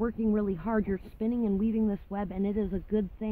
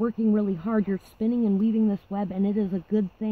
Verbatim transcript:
working really hard. You're spinning and weaving this web, and it is a good thing.